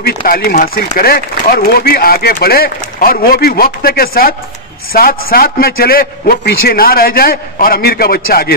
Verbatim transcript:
भी तालीम हासिल करे और वो भी आगे बढ़े और वो भी वक्त के साथ साथ साथ में चले, वो पीछे ना रह जाए और अमीर का बच्चा आगे